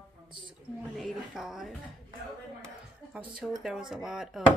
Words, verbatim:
It's one eighty-five. I was told there was a lot of